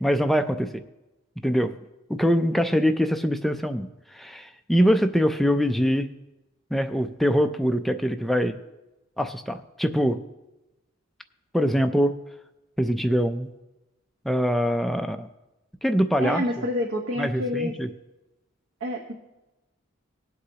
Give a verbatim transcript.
mas não vai acontecer. Entendeu? O que eu encaixaria aqui é essa substância um. E você tem o filme de, né, o terror puro, que é aquele que vai assustar. Tipo, por exemplo, Resident Evil um. Uh, aquele do É, mas, palhaço, por exemplo, tem mais aquele. recente. É,